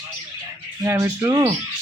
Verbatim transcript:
হ্যাঁ মিঠু